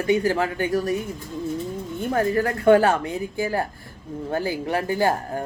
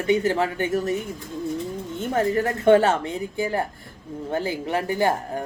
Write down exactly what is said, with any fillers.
ഈ സിനിമ കണ്ടിട്ട് എനിക്ക് തോന്നി ഈ മനുഷ്യരൊക്കെ വല്ല അമേരിക്കയിലാ വല്ല ഇംഗ്ലണ്ടിലാ